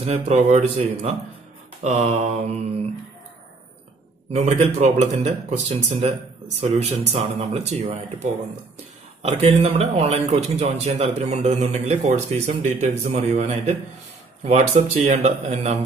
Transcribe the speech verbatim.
ഇതിനെ പ്രൊവൈഡ് ചെയ്യുന്ന numerical പ്രോബ്ലത്തിന്റെ ക്വസ്റ്റ്യൻസിന്റെ solutions ആണ് നമ്മൾ ചെയ്യുവാനായിട്ട് പോകുന്നത്. ആർക്കെങ്കിലും നമ്മുടെ ഓൺലൈൻ കോച്ചിങ് ജോയിൻ ചെയ്യാൻ താല്പര്യമുണ്ട് എന്നുണ്ടെങ്കിൽ കോഴ്സ് ഫീസും ഡീറ്റെയിൽസും അറിയുവാനായിട്ട് വാട്സ്ആപ്പ് ചെയ്യേണ്ട നമ്പർ